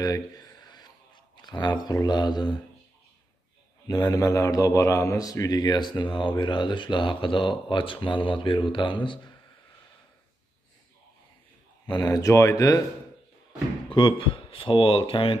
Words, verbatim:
qanaqa quriladi, nima-nimalarda olib boramiz, uy egasi nima olib beradi, shular haqida ochiq ma'lumot berib o'tamiz. Mana joyda ko'p savol, komment